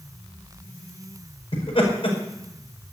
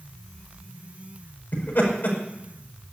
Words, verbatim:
(no speech)